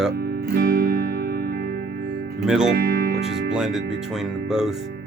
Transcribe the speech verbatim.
Middle, which is blended between both.